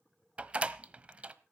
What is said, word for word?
(no speech)